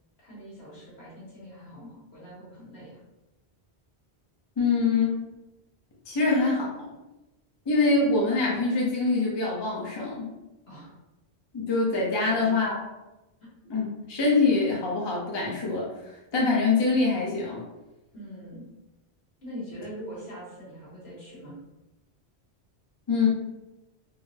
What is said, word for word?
嗯，其实还好，因为我们俩平时精力就比较旺盛，就在家的话，嗯，身体好不好不敢说，但反正精力还行。嗯。